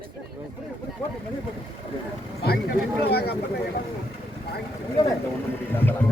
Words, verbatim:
ஒண்ணு முடியல